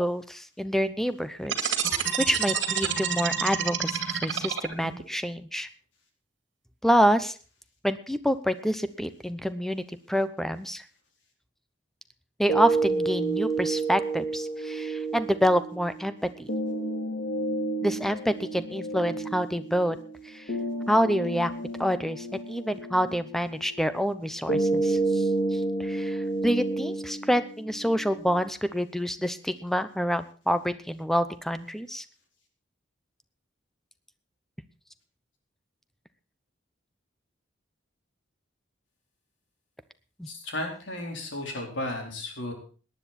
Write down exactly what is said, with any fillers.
growth in their neighborhoods, which might lead to more advocacy for systematic change. Plus, when people participate in community programs, they often gain new perspectives and develop more empathy. This empathy can influence how they vote, how they react with others, and even how they manage their own resources. Do you think strengthening social bonds could reduce the stigma around poverty in wealthy countries? Strengthening social bonds through